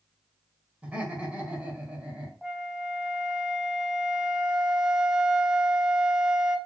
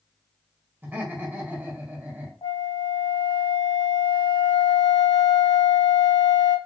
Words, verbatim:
(no speech)